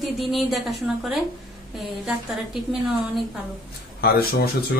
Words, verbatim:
প্রতিদিনই দেখাশোনা করে, ডাক্তারের ট্রিটমেন্ট অনেক ভালো। হাড়ের সমস্যা ছিল